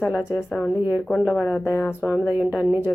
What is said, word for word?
అలా చేస్తామండి. ఏడుకొండల వాడ స్వామి దయ ఉంటే అన్నీ